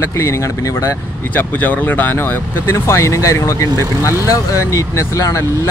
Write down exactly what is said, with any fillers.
നല്ല ക്ലീനിങ് ആണ്. പിന്നെ ഇവിടെ ഈ ചപ്പു ചവറുകൾ ഇടാനോ ഒക്കത്തിനും ഫൈനും കാര്യങ്ങളൊക്കെ ഉണ്ട്. പിന്നെ നല്ല നീറ്റ്നെസ്സിലാണ് എല്ലാ